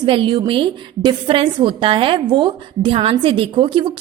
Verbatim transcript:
value में difference होता है वो ध्यान से देखो कि वो